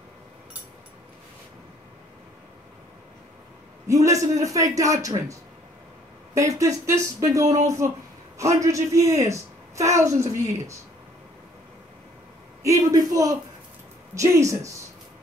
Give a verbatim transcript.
You listen to the fake doctrines. They've, this, this has been going on for hundreds of years, thousands of years. Even before Jesus.